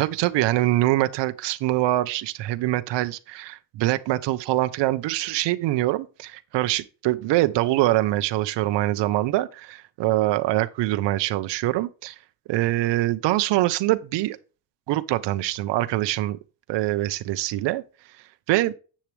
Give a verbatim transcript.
Tabii, tabii. Yani nu metal kısmı var, işte heavy metal, black metal falan filan bir sürü şey dinliyorum. Karışık ve, ve davul öğrenmeye çalışıyorum aynı zamanda. Ee, ayak uydurmaya çalışıyorum. Ee, Daha sonrasında bir grupla tanıştım arkadaşım e, vesilesiyle ve